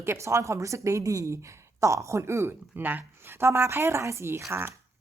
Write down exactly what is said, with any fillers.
เก็บซ่อนความรู้สึกได้ดีต่อคนอื่นนะต่อมาไพ่ราศีค่ะ